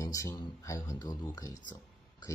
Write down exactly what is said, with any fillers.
年轻还有很多路可以走。